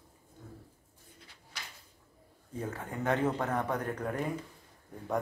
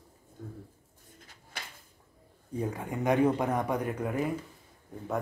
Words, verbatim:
Y el calendario para Padre Claret va